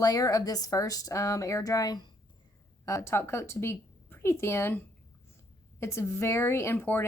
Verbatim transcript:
layer of this first um, air dry uh, top coat to be pretty thin. It's very important